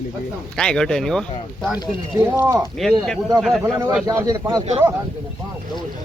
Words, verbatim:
કાઈ ઘટે નહીં હો.